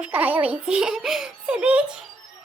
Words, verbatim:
ялинці сидить.